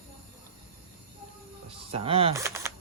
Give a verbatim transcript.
Basa.